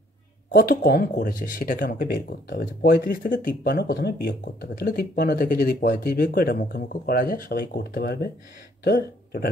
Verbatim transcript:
কত কম করেছে সেটাকে আমাকে বের করতে হবে। যে পঁয়ত্রিশ থেকে তিপ্পান্ন প্রথমে বিয়োগ করতে হবে। তাহলে তিপ্পান্ন থেকে যদি পঁয়ত্রিশ বিয়োগ করে, এটা মুখে মুখে করা যায়, সবাই করতে পারবে। তো টোটাল